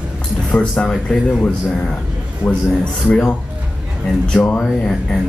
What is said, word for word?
The first time I played it was uh, was a thrill and joy and, and